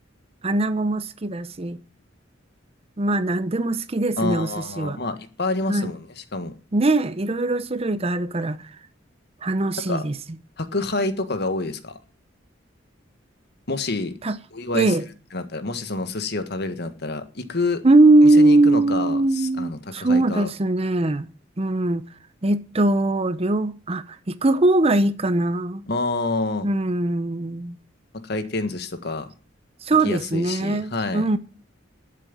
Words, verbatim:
穴子も好きだし、まあ何でも好きですね、お寿司ああ、は。まあ、いっぱいありますはい。もんね。しかも、ねえ、いろいろ種類があるから楽なんか、しいです。宅配とかが多いですか？もし、た、お祝いするええ、ってなったら、もしその寿司を食べるってなったら、行うーく、お店に行くのか、すあん、の、宅配か。そうですね。うん。えっと、両、あ、行く方がいいかな。あうーあ、ん。まあ回転寿司とか行きやそうですすいし、ね。はい。うん。